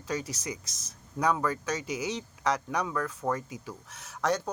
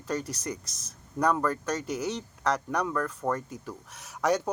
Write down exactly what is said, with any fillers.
thirty-six, number thirty-eight, at number forty-two. Ayan po